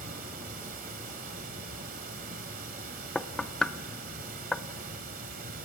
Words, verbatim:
(no speech)